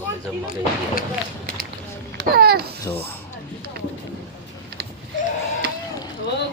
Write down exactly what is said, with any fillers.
Mga kaibigan. So